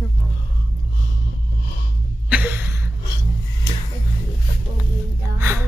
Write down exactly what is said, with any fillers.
(no speech)